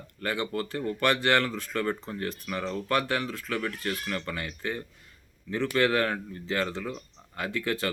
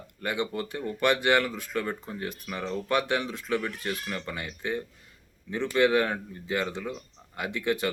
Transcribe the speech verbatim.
లేకపోతే ఉపాధ్యాయులను దృష్టిలో పెట్టుకొని చేస్తున్నారా? ఉపాధ్యాయులను దృష్టిలో పెట్టి చేసుకునే పని అయితే నిరుపేద విద్యార్థులు అధిక